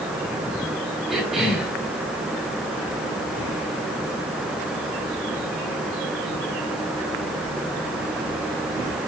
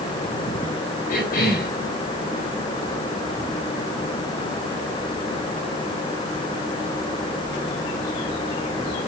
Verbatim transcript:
(no speech)